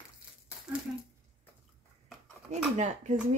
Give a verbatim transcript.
Okay. Maybe not, because